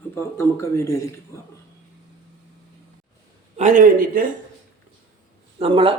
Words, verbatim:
അപ്പോൾ നമുക്ക് വീഡിയോയിലേക്ക് പോകാം. അതിന് വേണ്ടിയിട്ട് നമ്മൾ